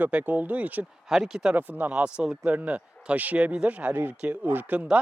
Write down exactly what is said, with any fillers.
köpek olduğu için her iki tarafından hastalıklarını taşıyabilir, her iki ırkın da.